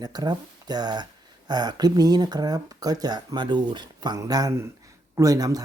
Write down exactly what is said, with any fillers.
นะครับจะคลิปนี้นะครับก็จะมาดูฝั่งด้านกล้วยน้ำ